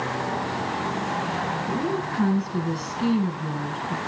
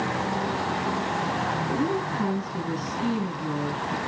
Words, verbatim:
It all comes with a scheme of life.